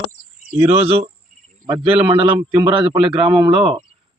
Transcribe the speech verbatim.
ఈరోజు బద్వేలు మండలం తిమ్మరాజుపల్లి గ్రామంలో